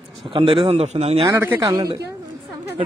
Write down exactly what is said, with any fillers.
കണ്ടതിൽ സന്തോഷം. ഞാൻ ഇടയ്ക്ക് കാണുന്നുണ്ട്.